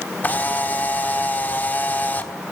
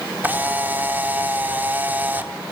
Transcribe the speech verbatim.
(no speech)